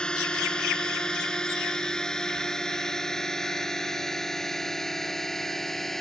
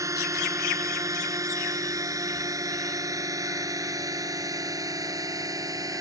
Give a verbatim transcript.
(no speech)